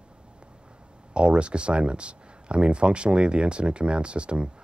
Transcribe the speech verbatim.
all risk assignments. I mean, functionally, the incident command system